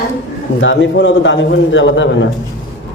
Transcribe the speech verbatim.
দামি ফোন অত দামি ফোন চালাতে হবে না।